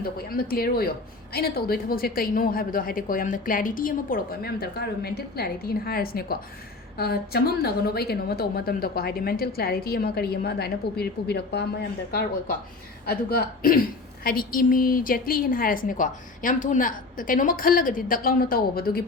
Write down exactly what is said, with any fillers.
ꯗꯣ ꯌꯥꯝꯅ ꯀ꯭ꯂꯤꯌꯔ ꯑꯣꯏꯌꯣ ꯑꯩꯅ ꯇꯧꯗꯣꯏ ꯊꯕꯛꯁꯦ ꯀꯩꯅꯣ ꯍꯥꯏꯕꯗꯣ ꯍꯥꯏꯗꯤꯀꯣ ꯌꯥꯝꯅ ꯀ꯭ꯂꯦꯔꯤꯇꯤ ꯑꯃ ꯄꯨꯔꯛꯄ ꯃꯌꯥꯝ ꯗꯔꯀꯥꯔ ꯑꯣꯏ ꯃꯦꯟꯇꯦꯜ ꯀ꯭ꯂꯦꯔꯤꯇꯤꯅ ꯍꯥꯏꯔꯁꯤꯅꯦꯀꯣ ꯆꯃꯝꯅꯒꯅꯣꯕ ꯑꯩ ꯀꯩꯅꯣꯝꯃ ꯇꯧꯕ ꯃꯇꯝꯗꯀꯣ ꯍꯥꯏꯗꯤ ꯃꯦꯟꯇꯦꯜ ꯀ꯭ꯂꯦꯔꯤꯇꯤ ꯑꯃ ꯀꯔꯤ ꯑꯃ ꯑꯗꯨꯃꯥꯏꯅ ꯄꯨꯕꯤꯔꯛꯄ ꯑꯃ ꯌꯥꯝ ꯗꯔꯀꯥꯔ ꯑꯣꯏꯀꯣ ꯑꯗꯨꯒ ꯍꯥꯏꯗꯤ ꯏꯃꯤꯖꯦꯠꯂꯤ ꯍꯥꯏꯅ ꯍꯥꯏꯔꯁꯤꯅꯦꯀꯣ ꯌꯥꯝ ꯊꯨꯅ ꯀꯩꯅꯣꯝꯃ ꯈꯜꯂꯒꯗꯤ ꯗꯛ ꯂꯥꯎꯅ ꯇꯧꯕꯗꯨꯒꯤ